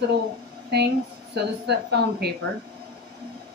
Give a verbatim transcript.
little things. So this is that foam paper.